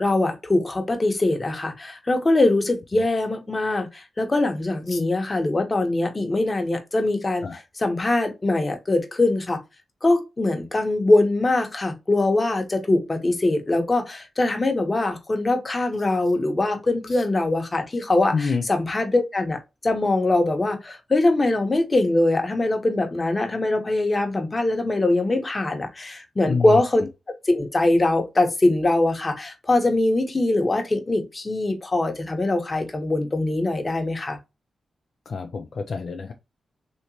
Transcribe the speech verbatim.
เราอะถูกเขาปฏิเสธอะค่ะ เราก็เลยรู้สึกแย่มาก ๆ แล้วก็หลังจากนี้อะค่ะ หรือว่าตอนเนี้ยอีกไม่นานเนี้ย จะมีการอา สัมภาษณ์ใหม่อะเกิดขึ้นค่ะ ก็เหมือนกังวลมากค่ะ กลัวว่าจะถูกปฏิเสธ แล้วก็จะทำให้แบบว่าคนรอบข้างเรา หรือว่าเพื่อน ๆ เราอะค่ะ ที่เขาอะอือฮึ สัมภาษณ์ด้วยกันน่ะ จะมองเราแบบว่า "เฮ้ย ทำไมเราไม่เก่งเลยอะ ทำไมเราเป็นแบบนั้นอะ ทำไมเราพยายามสัมภาษณ์แล้วทำไมเรายังไม่ผ่านอะ?" เหมืออืนกลัวว่าเขาม ตัดสินใจเรา ตัดสินเราอะค่ะ พอจะมีวิธี หรือว่าเทคนิคที่พอจะทำให้เราคลายกังวลตรงนี้หน่อยได้ไหมคะ? ครับผม เข้าใจเลยนะครับ